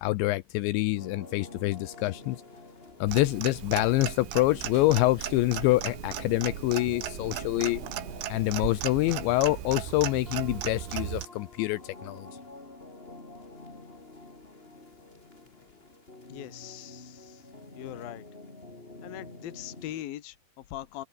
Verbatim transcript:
outdoor activities, and face-to-face discussions. Uh, this this balanced approach will help students grow academically, socially, and emotionally, while also making the best use of computer technology. Yes, you're right. And at this stage of our